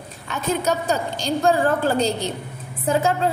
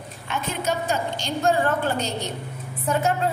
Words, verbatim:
आखिर कब तक इन पर रोक लगेगी? सरकार